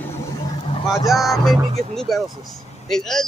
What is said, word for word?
माझ्या मी मी घेतली बॅनस